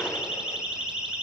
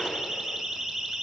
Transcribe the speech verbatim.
(no speech)